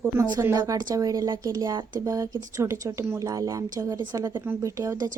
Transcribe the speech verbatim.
मग संध्याकाळच्या वेळेला केली आरती. बघा किती छोटे छोटे मुलं आले आमच्या घरी. चला तर मग भेटूया उद्याच्या